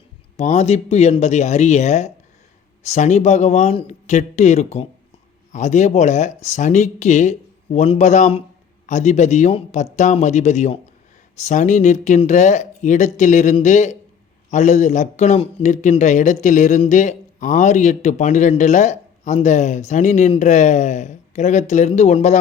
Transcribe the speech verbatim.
பாதிப்பு என்பதை அறிய சனி பகவான் கெட்டு இருக்கும். அதே போல் சனிக்கு ஒன்பதாம் அதிபதியும் பத்தாம் அதிபதியும் சனி நிற்கின்ற இடத்திலிருந்து அல்லது லக்கணம் நிற்கின்ற இடத்திலிருந்து ஆறு எட்டு பன்னிரெண்டில் அந்த சனி நின்ற கிரகத்திலிருந்து ஒன்பதாம்